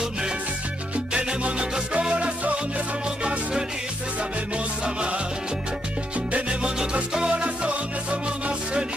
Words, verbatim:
Tenemos nuestros corazones, somos más felices, sabemos amar. Tenemos nuestros corazones, somos más felices.